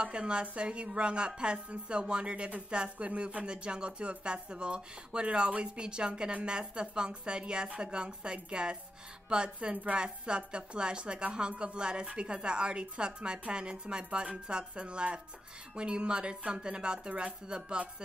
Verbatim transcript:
fucking lesser. He rung up pests and still wondered if his desk would move from the jungle to a festival. Would it always be junk and a mess? The funk said yes, the gunk said guess. Butts and breasts sucked the flesh like a hunk of lettuce because I already tucked my pen into my button tucks and left. When you muttered something about the rest of the bucks